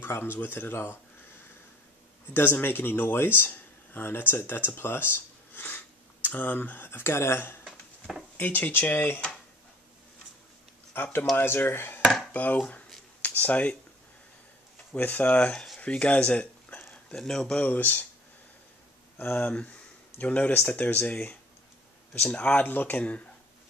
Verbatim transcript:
problems with it at all. It doesn't make any noise. Uh, that's a that's a plus. Um, I've got a H H A optimizer bow sight with uh, for you guys that that know bows. Um, you'll notice that there's a there's an odd looking